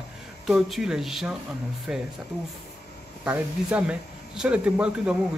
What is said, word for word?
torture les gens en enfer. Ça peut vous paraître bizarre, mais ce sont les témoins que nous avons